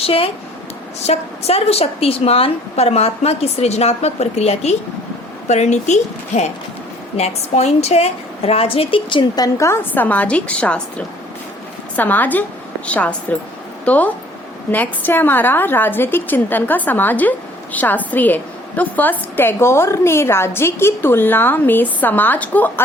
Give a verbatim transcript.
सर्वशक्तिमान परमात्मा की सृजनात्मक प्रक्रिया की परिणति है। नेक्स्ट पॉइंट है राजनीतिक चिंतन का सामाजिक शास्त्र, समाज शास्त्र। तो नेक्स्ट है हमारा राजनीतिक चिंतन का समाज शास्त्रीय। तो फर्स्ट, टैगोर ने राज्य की तुलना में समाज को